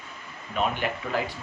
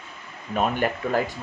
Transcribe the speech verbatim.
non electrolytes